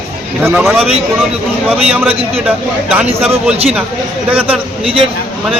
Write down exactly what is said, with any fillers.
কোনোভাবেই কোনো কোনোভাবেই আমরা কিন্তু এটা দান হিসাবে বলছি না, এটাকে তার নিজের মানে